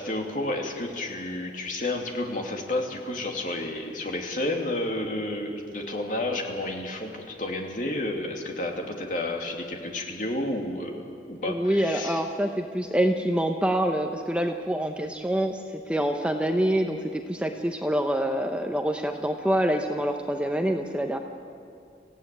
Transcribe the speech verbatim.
T'es au cours, est-ce que tu, tu sais un petit peu comment ça se passe du coup genre sur les, sur les scènes euh, de tournage, comment ils font pour tout organiser? euh, Est-ce que t'as t'as peut-être à filer quelques tuyaux ou, euh, ou pas? Oui, alors alors ça c'est plus elle qui m'en parle, parce que là le cours en question c'était en fin d'année, donc c'était plus axé sur leur, euh, leur recherche d'emploi. Là ils sont dans leur troisième année, donc c'est la dernière